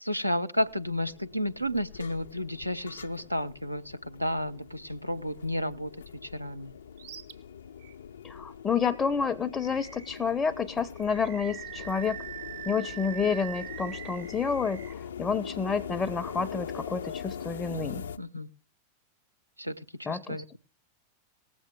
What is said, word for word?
Слушай, а вот как ты думаешь, с какими трудностями вот люди чаще всего сталкиваются, когда, допустим, пробуют не работать вечерами? Ну, я думаю, ну, это зависит от человека. Часто, наверное, если человек не очень уверенный в том, что он делает, его начинает, наверное, охватывать какое-то чувство вины. Все-таки Да, то чувство есть вины.